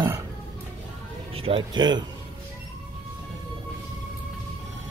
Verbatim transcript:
Strike two.